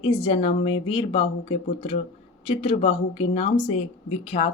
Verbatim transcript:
इस जन्म में वीर बाहु के पुत्र चित्रबाहु के नाम से विख्यात